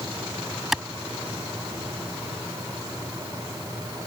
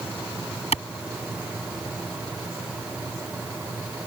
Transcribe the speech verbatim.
(no speech)